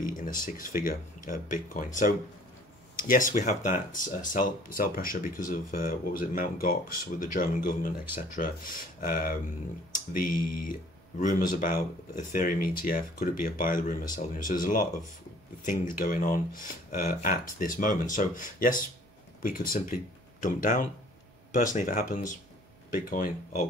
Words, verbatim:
in a six-figure uh, Bitcoin. So yes, we have that uh, sell sell pressure because of uh, what was it, Mount Gox with the German government, et cetera. Um, the rumors about Ethereum E T F, could it be a buy the rumor, sell the rumor? So there's a lot of things going on uh, at this moment. So yes, we could simply dump down. Personally, if it happens, Bitcoin, altcoin.